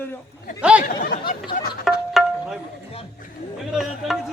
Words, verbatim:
தெரியும்.